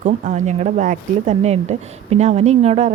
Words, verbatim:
ഞങ്ങളുടെ ബാക്കിൽ തന്നെ ഉണ്ട്. പിന്നെ അവൻ ഇങ്ങോട്ട്